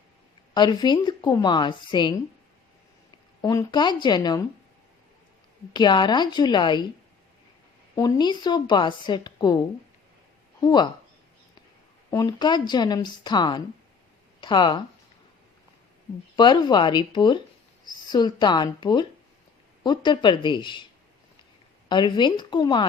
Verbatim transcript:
अरविंद कुमार सिंह। उनका जन्म ग्यारह जुलाई उन्नीस सौ बासठ को हुआ। उनका जन्म स्थान था बरवारीपुर, सुल्तानपुर, उत्तर प्रदेश। अरविंद कुमार